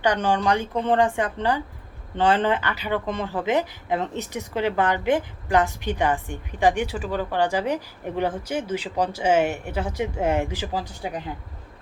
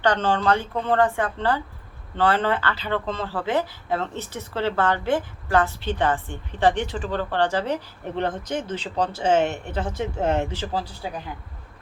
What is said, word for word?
টা নর্মালি কোমর আছে আপনার নয় নয় আঠারো কোমর হবে এবং স্টিচ করে বাড়বে, প্লাস ফিতা আছে, ফিতা দিয়ে ছোট বড় করা যাবে। এগুলো হচ্ছে দুইশো পঞ্চাশ, এটা হচ্ছে দুইশো পঞ্চাশ টাকা। হ্যাঁ